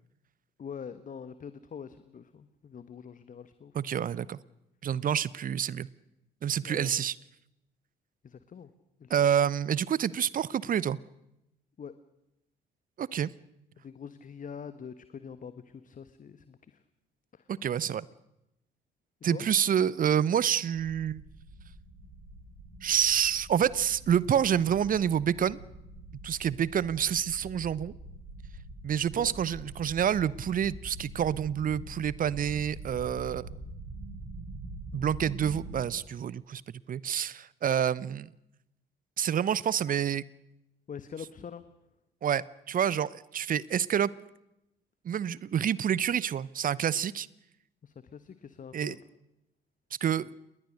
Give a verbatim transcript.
Ouais, non, la période des trois, ouais, c'est le bœuf. Hein. La viande rouge en général, c'est pas ouf. Ok, ouais, d'accord. Viande blanche, c'est plus, c'est mieux. Même c'est plus Ouais, healthy. exactement. Healthy. Euh, et du coup, t'es plus porc que poulet, toi? Ouais, Ok. des grosses grillades, tu connais en barbecue, tout ça, c'est c'est mon kiff. Ok, ouais, c'est vrai. Et T'es toi? plus. euh, euh, moi, je suis. je- En fait, le porc, j'aime vraiment bien niveau bacon. Tout ce qui est bacon, même saucisson, jambon. Mais je pense Ok. qu'en gé- qu'en général, le poulet, tout ce qui est cordon bleu, poulet pané, euh, blanquette de veau. Bah, c'est du veau, du coup, c'est pas du poulet. Euh, c'est vraiment, je pense, ça met. Ouais, escalope, tout ça là? Ouais, tu vois, genre, tu fais escalope, même ju- riz poulet curry, tu vois. C'est un classique. C'est un classique et c'est un fun. Et. Parce que